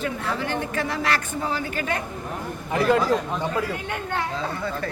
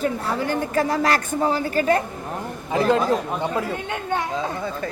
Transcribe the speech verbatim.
അവന് നിൽക്കുന്ന മാക്സിമം വന്നിക്കട്ടെ.